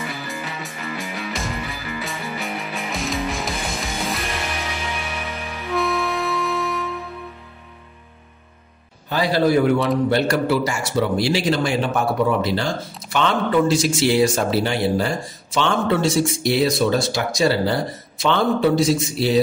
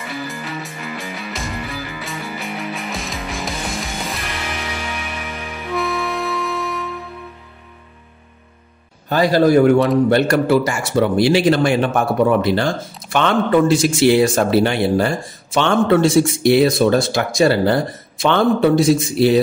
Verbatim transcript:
Hi, hello everyone. Welcome to Tax Brom. இன்னைக்கு நம்ம என்ன பார்க்க போறோம் அப்படின்னா form twenty six A S அப்படின்னா என்ன, form twenty six A S ஓட ஸ்ட்ரக்சர் என்ன, form twenty six A S